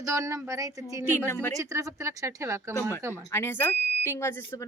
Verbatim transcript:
दोन नंबर आहे, तीन नंबर चित्र फक्त लक्षात ठेवा, कमळ कमळ. आणि असं टिंग वाजायचं